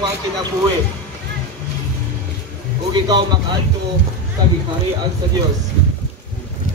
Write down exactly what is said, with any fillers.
Ang kinabuhi. Kung ikaw makaadto sa gikaharian sa Dios.